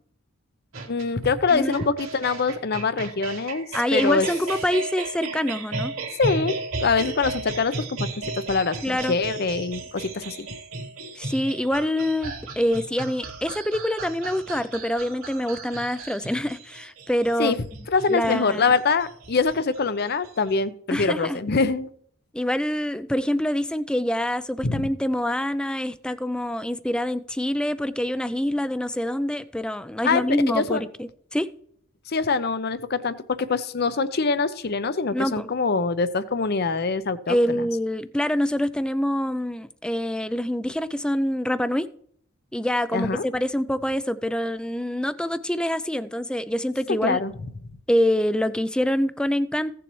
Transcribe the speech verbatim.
Mm, creo que lo dicen un poquito en, ambos, en ambas regiones. Ah, igual son como países cercanos, ¿o no? Sí, a veces cuando son cercanos pues comparten ciertas palabras, claro, chévere y cositas así. Sí, igual, eh, sí, a mí esa película también me gustó harto, pero obviamente me gusta más Frozen. Pero sí, Frozen la... es mejor, la verdad, y eso que soy colombiana, también prefiero Frozen. Igual, por ejemplo, dicen que ya supuestamente Moana está como inspirada en Chile porque hay unas islas de no sé dónde, pero no es Ay, lo mismo son... porque... ¿Sí? Sí, o sea, no, no les toca tanto porque pues no son chilenos chilenos, sino que no, son como de estas comunidades autóctonas. El... Claro, nosotros tenemos eh, los indígenas que son Rapa Nui y ya como Ajá. que se parece un poco a eso, pero no todo Chile es así, entonces yo siento que sí, igual claro. eh, lo que hicieron con Encanto